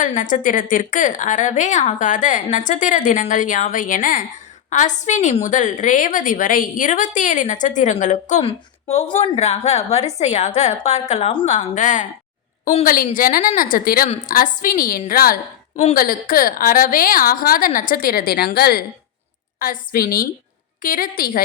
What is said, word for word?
நட்சத்திரத்திற்கு அறவே ஆகாத நட்சத்திர தினங்கள் யாவை என அஸ்வினி முதல் ரேவதி வரை இருபத்தி ஏழு நட்சத்திரங்களுக்கும் ஒவ்வொன்றாக வரிசையாக பார்க்கலாம் வாங்க. உங்களின் ஜனன நட்சத்திரம் அஸ்வினி என்றால் உங்களுக்கு அறவே ஆகாத நட்சத்திர தினங்கள் அஸ்வினி, கிருத்திகை,